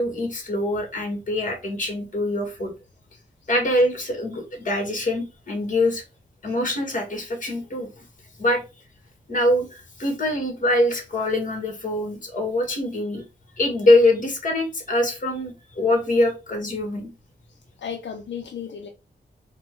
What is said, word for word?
to eat slower and pay attention to your food. That helps uh, g- digestion and gives emotional satisfaction too. But now people eat while scrolling on their phones or watching T V. It di- disconnects us from what we are consuming. I completely relate.